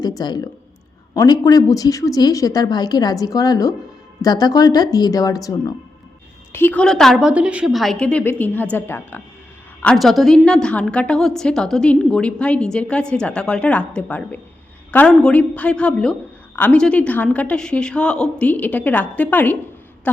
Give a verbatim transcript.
করতে চাইল। অনেক করে বুঝিয়ে সুঝিয়ে সে তার ভাইকে রাজি করালো জাতাকলটা দিয়ে দেওয়ার জন্য। ঠিক হলো তার বদলে সে ভাইকে দেবে তিন হাজার টাকা, আর যতদিন না ধান কাটা হচ্ছে ততদিন গরিব ভাই নিজের কাছে জাতাকলটা রাখতে পারবে। কারণ গরিব ভাই ভাবল, আমি যদি ধান কাটা শেষ হওয়া অবধি এটাকে রাখতে পারি